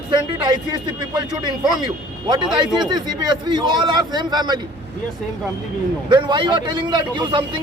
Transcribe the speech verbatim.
Send it I C S C. People should inform you. What is I, I C S C, C B S E? You all are same family. We are same family. We know. Then why you are telling that you something?